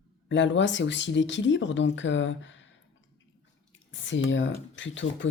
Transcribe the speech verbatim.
La loi, c'est aussi l'équilibre, donc euh, c'est euh, plutôt